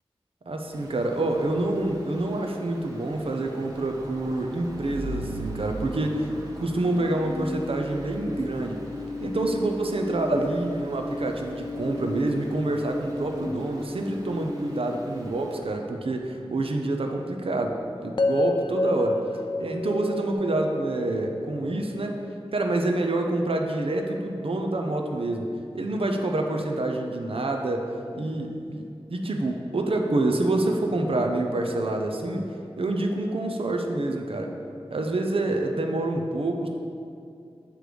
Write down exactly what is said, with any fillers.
Ah, sim, cara. Ó, eu não, eu não acho muito bom fazer compra por empresas, assim, cara, porque costumam pegar uma porcentagem bem grande. Então, se for você entrar ali no aplicativo de compra mesmo e conversar com o próprio dono, sempre tomando cuidado com golpes, cara, porque hoje em dia tá complicado. Golpe toda hora. Então, você toma cuidado, é, com isso, né? Cara, mas é melhor comprar direto do dono da moto mesmo. Ele não vai te cobrar porcentagem de nada e e tipo, outra coisa, se você for comprar meio parcelado assim, eu indico um consórcio mesmo, cara. Às vezes é, demora um pouco,